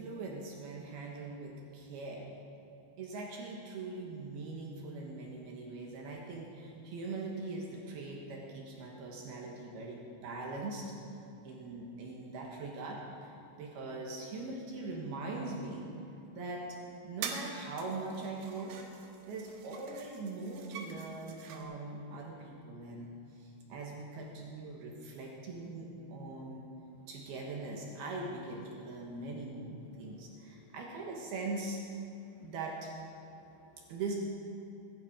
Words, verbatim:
Influence, when handled with care, is actually truly meaningful in many, many ways. And I think humility is the trait that keeps my personality very balanced in, in that regard, because humility reminds me that no matter how much I know, there's always more to learn from other people. And as we continue reflecting on togetherness, I begin to learn many more things. I kind of sense that this